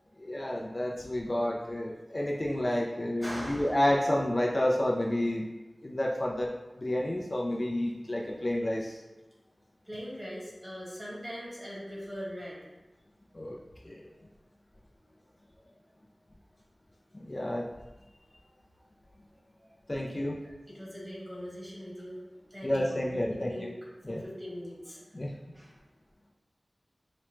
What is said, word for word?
Yeah, that's we got uh, anything like uh, you add some raitas or maybe in that for the biryani, so maybe eat like a plain rice. Plain rice, uh, sometimes I'll prefer raita. Okay. Yeah. Thank you. It was a great conversation with you. Thank you Yeah, for same here. being with Thank you. me for Yeah. fifteen minutes. Yeah.